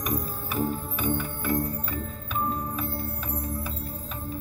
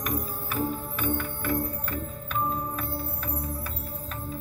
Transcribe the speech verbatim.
(no speech)